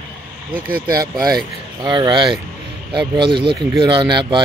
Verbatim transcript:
Look at that bike. All right. That brother's looking good on that bike.